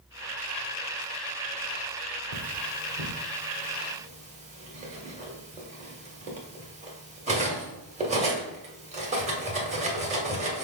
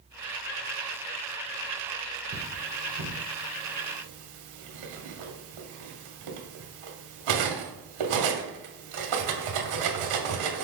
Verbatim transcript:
(no speech)